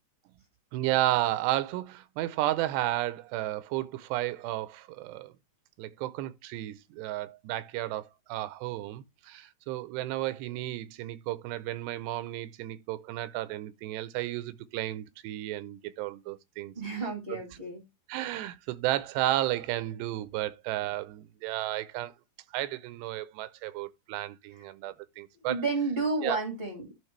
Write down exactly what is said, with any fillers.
Yeah, also my father had uh, four to five of uh, like coconut trees uh, backyard of our home. So whenever he needs any coconut, when my mom needs any coconut or anything else, I use it to climb the tree and get all those things. Okay, So, okay. so that's all I can do. But um, yeah, I can't. I didn't know much about planting and other things. But Then do yeah, one thing.